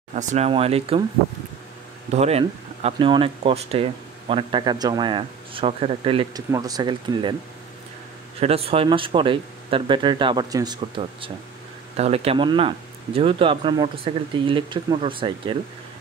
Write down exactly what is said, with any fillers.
আসসালামু আলাইকুম। ধরেন আপনি অনেক কষ্টে অনেক টাকা জমায়া শখের একটা ইলেকট্রিক মোটরসাইকেল কিনলেন, সেটা ছয় মাস পরেই তার ব্যাটারিটা আবার চেঞ্জ করতে হচ্ছে। তাহলে কেমন না? যেহেতু আপনার মোটরসাইকেলটি ইলেকট্রিক মোটরসাইকেল